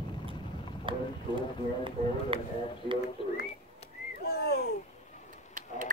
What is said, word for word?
One towards ground forward and half field through. Whoa!